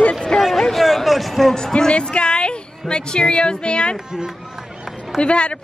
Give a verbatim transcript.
Thank you very much, folks. And this guy, my Cheerios man. We've had a